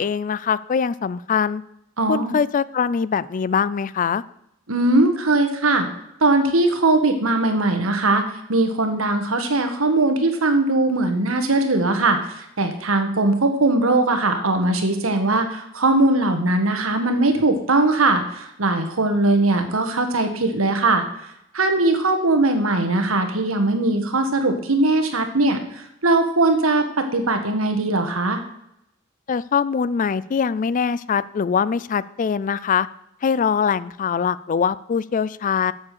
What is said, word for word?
เองนะคะก็ยังสำคัญ อ๋อ คุณเคยเจอกรณีแบบนี้บ้างไหมคะ? อืม เคยค่ะ ตอนที่โควิดมาใหม่ ๆ นะคะ มีคนดังเขาแชร์ข้อมูลที่ฟังดูเหมือนน่าเชื่อถืออะค่ะ แต่ทางกรมควบคุมโรคอะค่ะ ออกมาชี้แจงว่าข้อมูลเหล่านั้นนะคะมันไม่ถูกต้องค่ะ หลายคนเลยเนี่ยก็เข้าใจผิดเลยค่ะ ถ้ามีข้อมูลใหม่ ๆ นะคะที่ยังไม่มีข้อสรุปที่แน่ชัดเนี่ย เราควรจะปฏิบัติยังไงดีเหรอคะ? เจอข้อมูลใหม่ที่ยังไม่แน่ชัด หรือว่าไม่ชัดเจนนะคะ ให้รอแหล่งข่าวหลัก หรือว่าผู้เชี่ยวชาญ